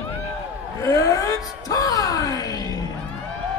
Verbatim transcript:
It's time!